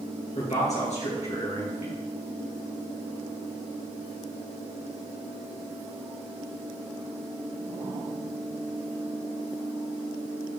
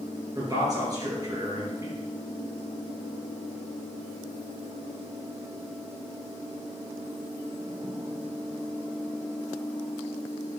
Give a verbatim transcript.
Her thoughts outstripped her erring feet.